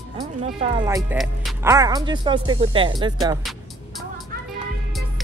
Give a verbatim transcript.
I don't know if I like that. All right, I'm just gonna stick with that. Let's go.